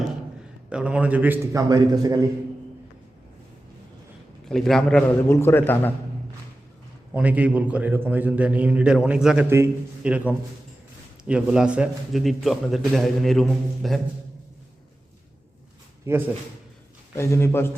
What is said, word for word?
তারপরে মনে হয় যে বেশি কাম বাইরিতেছে খালি খালি গ্রামের যে ভুল করে তা না, অনেকেই ভুল করে এরকম। এই জন্য ইউনিটের অনেক জায়গাতেই এরকম ইয়েগুলো আছে। যদি একটু আপনাদেরকে দেখাই দেন, এই রুম দেখেন, ঠিক আছে। এই জন্য